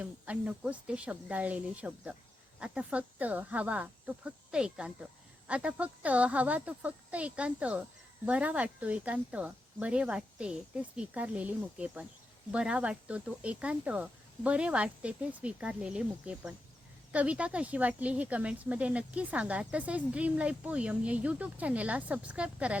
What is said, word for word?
आणि नकोच ते शब्दाळलेले शब्द. आता फक्त हवा तो फक्त एकांत. आता फक्त हवा तो फक्त एकांत. बरा वाटतो एकांत, बरे वाटते ते स्वीकारलेले मुकेपण. बरा वाटतो तो एकांत, बरे वाटते ते स्वीकारलेले मुकेपण. कविता कशी वाटली हे कमेंट्समध्ये नक्की सांगा. तसेच ड्रीम लाईफ पोयम या यूट्यूब चॅनेलला सबस्क्राईब करा.